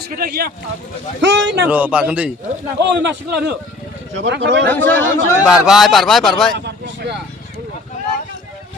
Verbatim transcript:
Rồi bạn đi. Ôi mà xin làm được. Bạn vai, bạn vai, bạn vai.